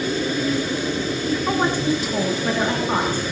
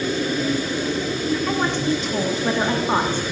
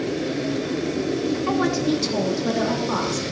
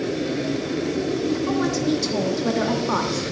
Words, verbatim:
I want to be told whether I ought.